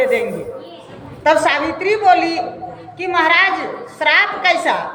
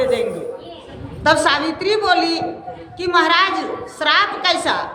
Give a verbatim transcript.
देंगे। तब सावित्री बोली कि महाराज श्राप कैसा?